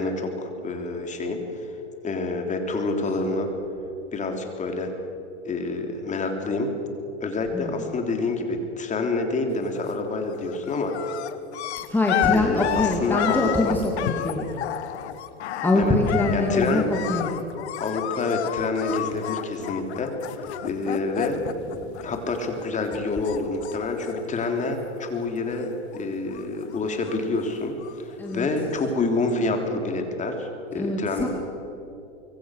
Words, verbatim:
çok e, şeyim e, ve tur rotalarını birazcık böyle e, meraklıyım. Özellikle aslında dediğin gibi trenle değil de mesela arabayla diyorsun ama hayır, tren okey. Bence otobüs okey. Avrupa'yı trenle yani tren, Avrupa evet trenle gezilebilir kesinlikle. Ee, ve hatta çok güzel bir yolu olur muhtemelen. Çünkü trenle çoğu yere e, ulaşabiliyorsun. Evet. Ve çok uygun fiyatlı biletler. E, evet. Tren